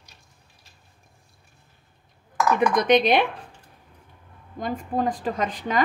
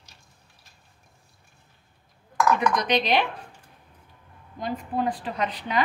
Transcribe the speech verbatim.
ಇದ್ರ ಜೊತೆಗೆ ಒಂದು ಸ್ಪೂನ್ ಅಷ್ಟು ಅರಿಶಿನ,